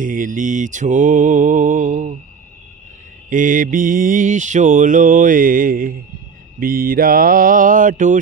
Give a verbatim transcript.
খেলিছ এ বিশ্বলয়ে বিরাট